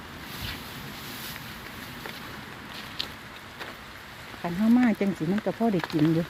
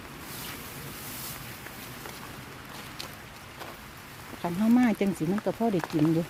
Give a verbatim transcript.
ขันเข้ามาจังสิมันก็พอได้กินอยู่